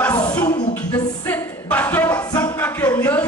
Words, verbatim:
The Sith.